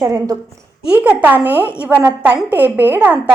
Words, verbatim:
ರೆಂದು. ಈಗ ತಾನೇ ಇವನ ತಂಟೆ ಬೇಡ ಅಂತ